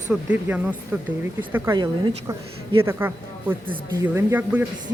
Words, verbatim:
дев'яносто дев'ять. Ось така ялиночка. Є така от з білим, якби як